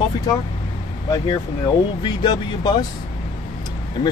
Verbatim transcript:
Coffee Talk right here from the old V W bus.